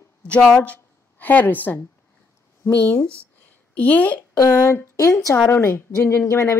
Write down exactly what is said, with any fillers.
George Harrison. Means ये इन चारों ने, जिन जिन की मैंने